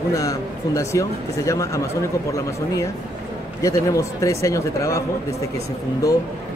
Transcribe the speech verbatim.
Una fundación que se llama Amazónico por la Amazonía. Ya tenemos trece años de trabajo desde que se fundó